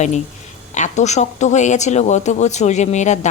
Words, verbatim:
হয়নি, এত শক্ত হয়ে গেছিলো গত বছর যে মেয়েরা